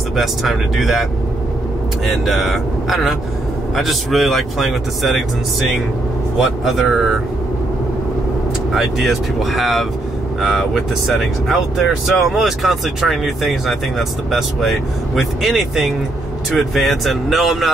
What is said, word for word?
the best time to do that. And uh, I don't know, I just really like playing with the settings and seeing what other ideas people have uh, with the settings out there. So I'm always constantly trying new things, and I think that's the best way with anything to advance. And no, I'm not